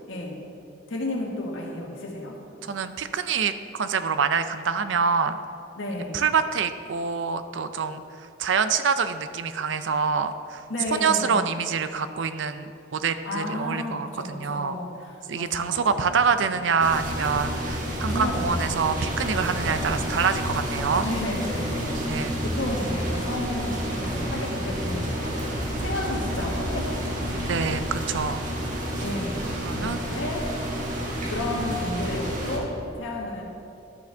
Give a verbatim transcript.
예. 대리님은 또 아이디어 있으세요? 저는 피크닉 컨셉으로 만약에 간다 하면 네. 풀밭에 있고 또 좀 자연 친화적인 느낌이 강해서 네. 소녀스러운 이미지를 갖고 있는 모델들이 아, 어울릴 것 같거든요. 그래서 이게 장소가 바다가 되느냐 아니면 한강공원에서 피크닉을 하느냐에 따라서 달라질 것 같네요. 네. 네, 그렇죠. 그러면